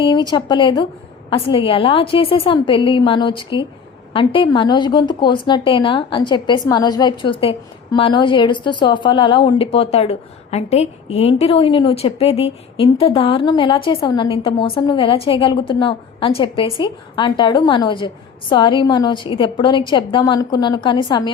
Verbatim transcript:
ఏమీ చెప్పలేదు. అసలు ఎలా చేసేసాం పెళ్ళి మనోజ్కి అంటే మనోజ్ గొంతు కోసినట్టేనా అని చెప్పేసి మనోజ్ వైపు చూస్తే మనోజ్ ఏడుస్తూ సోఫాలో అలా ఉండిపోతాడు. అంటే ఏంటి రోహిణి నువ్వు చెప్పేది, ఇంత దారుణం ఎలా చేసావు, నన్ను ఇంత మోసం నువ్వు ఎలా చేయగలుగుతున్నావు అని చెప్పేసి అంటాడు మనోజ్. సారీ మనోజ్, ఇది ఎప్పుడో నీకు చెప్దాం అనుకున్నాను కానీ సమయం